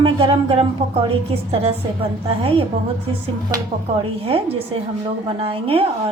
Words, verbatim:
में गरम गरम पकौड़ी किस तरह से बनता है। ये बहुत ही सिंपल पकौड़ी है जिसे हम लोग बनाएंगे और